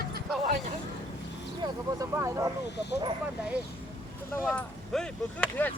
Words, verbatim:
เขาว่าอย่างเรื่องกับสบายเราลูกกับพวกบ้านไหนก็ว่าเฮ้ยบุกขึ้นเถื่อน